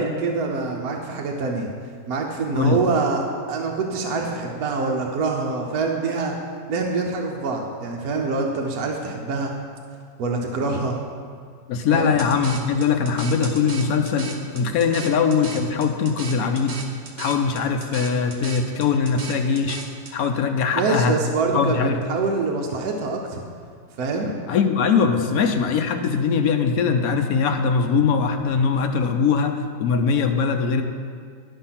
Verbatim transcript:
كده انا معاك في حاجة تانية، معاك في ان قول هو لي. انا ما كنتش عارف احبها ولا اكرهها، فاهم؟ ليها ليها مليون حاجة في بعض يعني، فاهم؟ لو انت مش عارف تحبها ولا تكرهها. بس لا لا يا عم، عايز اقول لك انا حبيتها طول المسلسل. متخيل انها في الاول كانت بتحاول تنقذ العبيد، تحاول مش عارف آه، ت- تكون لنفسها جيش، تحاول ترجع ماشي، بس حقها، برضه تحاول مش كانت عارف. بتحاول لمصلحتها اكتر، فاهم؟ ايوه ايوه بس ماشي، ما اي حد في الدنيا بيعمل كده. انت عارف هي واحده مظلومه، واحده ان هم قتلوا ابوها ومرميه في بلد غير